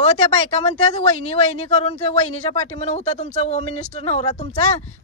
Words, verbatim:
हो त्या बायका म्हणतात वहिनी वहिनी करून ते वहिनीच्या पाठीमागे होता तुमचा होम मिनिस्टर नवरा तुमचा